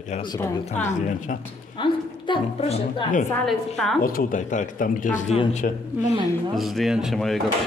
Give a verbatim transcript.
Ja raz robię tam A. zdjęcia. A? Tak, no, proszę, no, tak, salę tam. O tutaj, tak, tam gdzie A. zdjęcie, Moment, no. zdjęcie mojego